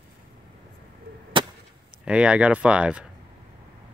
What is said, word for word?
Hey, I got a five.